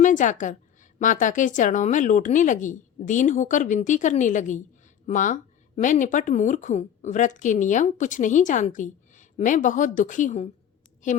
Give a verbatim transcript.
में जाकर माता के चरणों में लौटने लगी। दीन होकर विनती करने लगी, माँ मैं निपट मूर्ख हूँ, व्रत के नियम कुछ नहीं जानती, मैं बहुत दुखी हूँ।